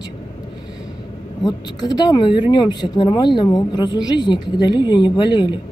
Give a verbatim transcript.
Вот когда мы вернемся к нормальному образу жизни, когда люди не болели?